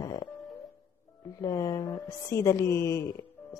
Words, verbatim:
السيدة اللي